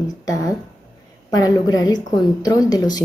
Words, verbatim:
para lograr el control de los